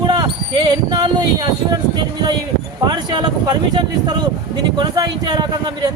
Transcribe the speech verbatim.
కూడా ఎన్నాళ్ళు ఈ అష్యూరెన్స్ దేని మీద ఈ పాఠశాలకు పర్మిషన్లు ఇస్తారు, దీన్ని కొనసాగించే రకంగా మీరు